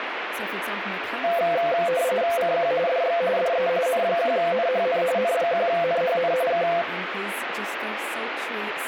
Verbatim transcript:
So, for example, my current favourite is a sleep story read by Sam Heughan, who is Mister Outlander for those that know, and his just very sultry,